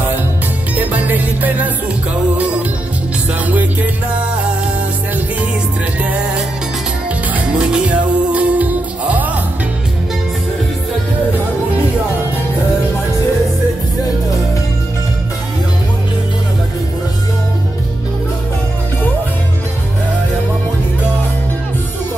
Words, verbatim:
Ebandeli pena sukao, sangwekena service traiteur, harmonia o. Ah, service traiteur harmonia, marché sept sept. Il y a mon niveau dans la décoration. Il y a ma Monica.